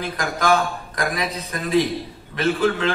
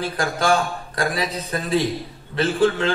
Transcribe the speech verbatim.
करता करण्याची संधी बिलकुल मिळू